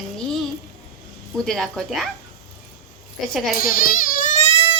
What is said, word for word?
उद्या दाखवते हा कशा करायच्या ब्रश.